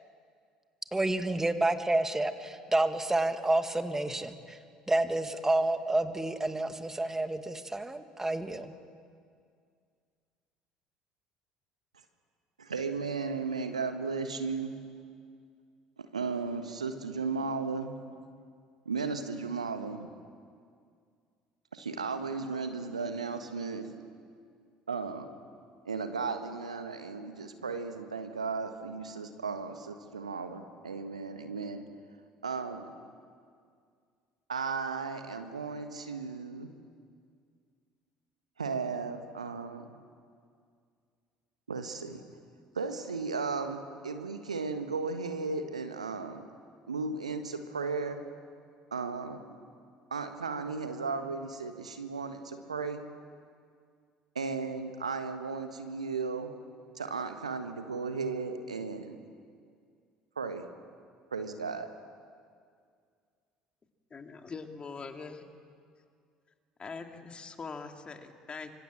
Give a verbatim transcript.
or you can give by Cash App, dollar sign Awesome Nation. That is all of the announcements I have at this time. I yield. Amen, amen. God bless you, um, Sister Jamala, Minister Jamala. She always renders the announcements um, in a godly manner, and we just praise and thank God for you, Sister, um, Sister Jamala. Amen, amen. Um, I am going to have, um, let's see, let's see um, if we can go ahead and um, move into prayer. Um, Aunt Connie has already said that she wanted to pray, and I am going to yield to Aunt Connie to go ahead and pray. Praise God. Good morning. I just want to say thank